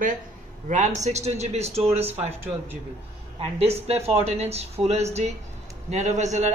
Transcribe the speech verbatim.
RAM sixteen G B, storage five twelve G B, and display fourteen inch Full H D, narrow bezel